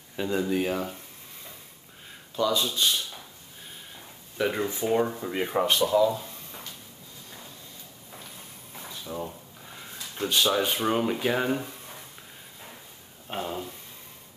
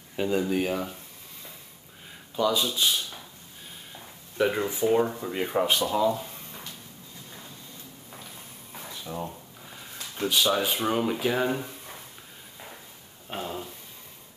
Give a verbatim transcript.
And then the uh, closets, bedroom four would be across the hall. So good sized room again. Um,